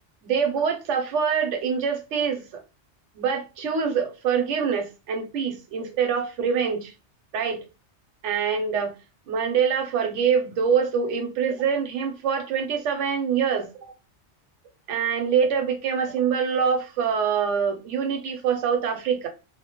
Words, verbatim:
They both suffered injustice but choose forgiveness and peace instead of revenge, right? And uh, Mandela forgave those who imprisoned him for twenty-seven years and later became a symbol of uh, unity for South Africa.